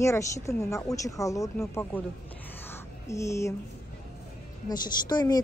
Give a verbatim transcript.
Не рассчитаны на очень холодную погоду. И, значит, что имеет